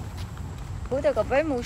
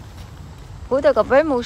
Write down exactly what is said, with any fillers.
Ủa tôi gặp với mua